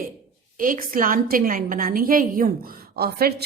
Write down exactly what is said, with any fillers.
एक slanting line बनानी है यूं, और फिर